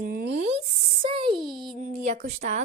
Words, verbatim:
Nisę i jakoś tak.